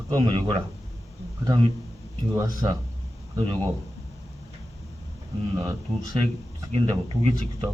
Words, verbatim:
그러면 요거라. 그 다음에 이거 왔어. 그럼 요거 하나 둘 세 개인데 뭐 두 개 찍겠다.